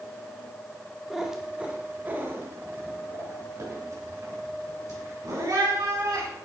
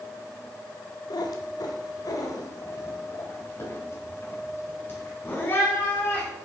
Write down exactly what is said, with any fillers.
(no speech)